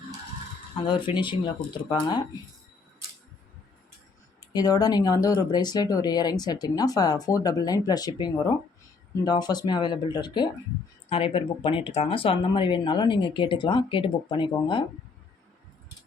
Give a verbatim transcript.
அந்த ஒரு ஃபினிஷிங்கில் கொடுத்துருப்பாங்க. இதோட நீங்கள் வந்து ஒரு ப்ரேஸ்லெட் ஒரு இயரிங்ஸ் எடுத்திங்கன்னா ஃப four double nine plus shipping வரும். இந்த ஆஃபர்ஸுமே அவைலபிள் இருக்குது. நிறைய பேர் புக் பண்ணிகிட்ருக்காங்க. ஸோ அந்த மாதிரி வேணுனாலும் நீங்கள் கேட்டுக்கலாம், கேட்டு புக் பண்ணிக்கோங்க.